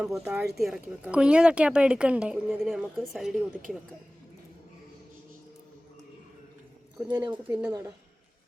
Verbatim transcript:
താഴ്ത്തി ഇറക്കി വെക്കാം. കുഞ്ഞതൊക്കെ അപ്പം എടുക്കണ്ടേ? കുഞ്ഞതിനെ നമുക്ക് സൈഡിൽ ഒതുക്കി വെക്കാം. കുഞ്ഞതിനെ നമുക്ക് പിന്നെ നടാം.